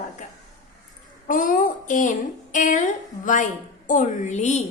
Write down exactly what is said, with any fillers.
O N L Y only.